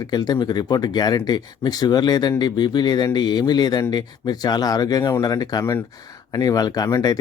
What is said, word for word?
వెళ్తే మీకు report guarantee. మీకు షుగర్ లేదండి, బీపీ లేదండి, ఏమీ లేదండి, మీరు చాలా ఆరోగ్యంగా ఉన్నారండి కామెంట్ అని వాళ్ళ కామెంట్ అయితే